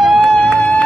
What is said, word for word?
(no speech)